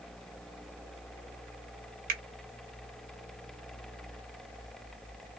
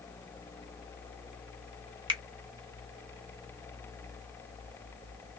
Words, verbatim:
(no speech)